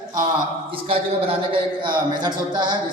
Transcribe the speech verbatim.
आ, इसका जो है बनाने का एक मेथड्स होता है।